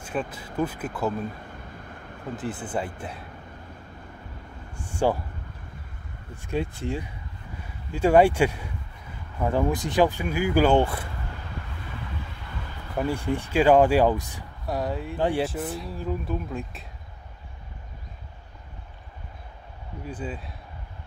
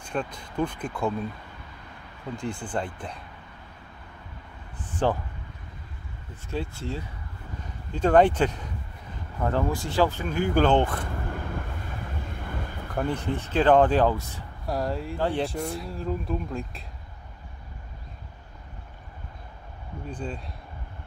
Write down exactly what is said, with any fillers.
Ist gerade durchgekommen von dieser Seite. So, jetzt geht's hier wieder weiter. Ah, da muss ich auf den Hügel hoch. Kann ich nicht geradeaus. Einen schönen Rundumblick. Wie